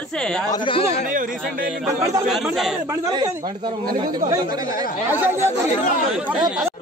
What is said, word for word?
से